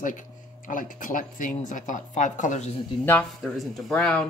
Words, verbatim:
Like, I like to collect things. I thought five colors isn't enough. There isn't a brown.